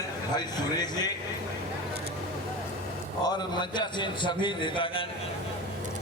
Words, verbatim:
भाई सुरेश जी और मंचासीन सभी नेतागण